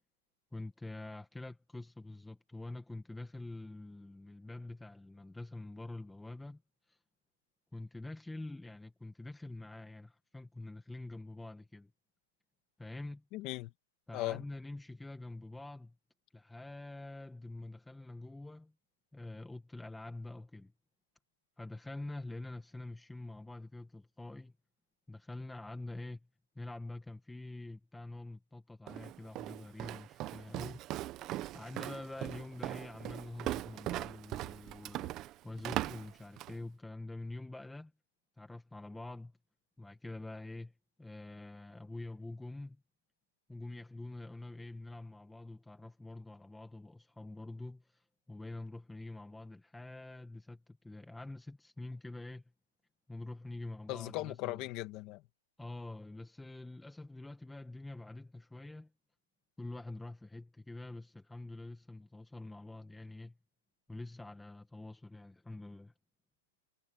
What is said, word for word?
كنت أحكي لك قصة بالظبط، وأنا كنت داخل من الباب بتاع المدرسة من بره البوابة. كنت داخل يعني كنت داخل معاه، يعني حرفيا كنا داخلين جنب بعض كده، فاهم؟ جميل. اه. فقعدنا نمشي كده جنب بعض لحد ما دخلنا جوه آه، أوضة الألعاب بقى وكده. فدخلنا لقينا نفسنا ماشيين مع بعض كده تلقائي. دخلنا قعدنا إيه نلعب بقى، كان في بتاع نقعد نتنطط عليها كده وحاجات غريبة مش فاهمها أوي. قعدنا بقى بقى اليوم ده إيه عمال نهزر من بعض و- وأزق ومش عارف إيه والكلام ده. من يوم بقى ده اتعرفنا على بعض. وبعد كده بقى إيه آه، أبويا وأبوه جم وجم ياخدونا لقونا إيه بنلعب مع بعض، وتعرفوا برضه على بعض وبقوا أصحاب برضه. وبقينا نروح ونيجي مع بعض لحد ستة ابتدائي، قعدنا ست سنين كده إيه ونروح ونيجي مع بعض أصدقاء مثلا. مقربين جدا يعني. آه بس للأسف دلوقتي بقى الدنيا بعدتنا شوية، كل واحد راح في حتة كده، بس الحمد لله لسه بنتواصل مع بعض يعني إيه، ولسه على تواصل يعني الحمد لله.